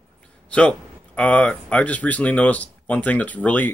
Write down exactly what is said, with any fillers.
So, uh, I just recently noticed one thing that's really